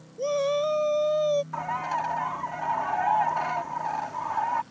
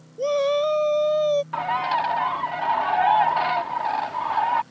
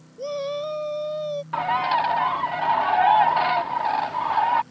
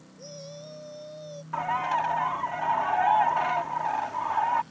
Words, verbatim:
Woo!